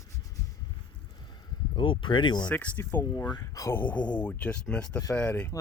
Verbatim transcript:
Oh, pretty one. sixty-four. Oh, just missed the fatty.